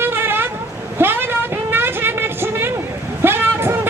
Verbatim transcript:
Hala binlerce emekçinin hayatında